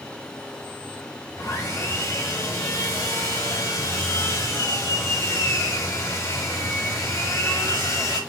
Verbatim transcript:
(no speech)